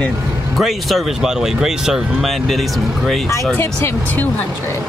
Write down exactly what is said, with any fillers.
And great service, by the way. Great service. My man did some great I service. I tipped him two hundred.